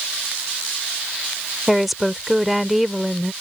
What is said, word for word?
There is both good and evil in it.